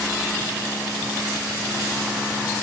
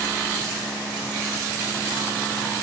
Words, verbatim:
(no speech)